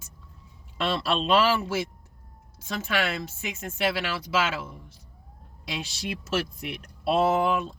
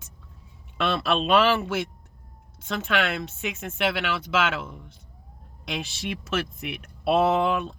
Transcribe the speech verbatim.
um, along with sometimes six and seven ounce bottles, and she puts it all